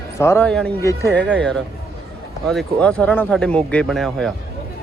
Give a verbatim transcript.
ਸਾਰਾ ਯਾਨੀ ਕਿ ਇੱਥੇ ਹੈਗਾ ਯਾਰ। ਆਹ ਦੇਖੋ ਆਹ ਸਾਰਾ ਨਾ ਸਾਡੇ ਮੋਗੇ ਬਣਿਆ ਹੋਇਆ।